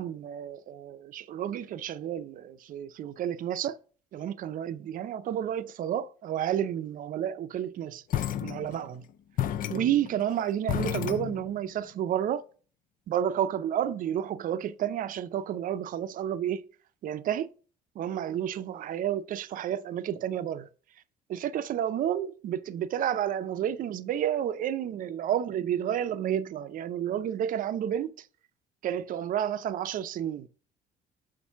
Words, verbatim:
آه، ش- راجل كان شغال في في وكالة ناسا. تمام، كان رائد، يعني يعتبر رائد فضاء او عالم من عملاء وكالة ناسا، من علمائهم. وكانوا هم عايزين يعملوا تجربة ان هم يسافروا بره بره كوكب الارض، يروحوا كواكب تانية عشان كوكب الارض خلاص قرب ايه ينتهي، وهم عايزين يشوفوا حياة ويكتشفوا حياة في اماكن تانية بره. الفكرة في العموم بت- بتلعب على نظرية النسبية، وإن العمر بيتغير لما يطلع. يعني الراجل ده كان عنده بنت كانت عمرها مثلا عشر سنين،